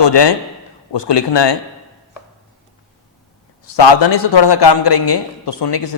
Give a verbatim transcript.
हो जाए उसको लिखना है। सावधानी से थोड़ा सा काम करेंगे तो सुनने की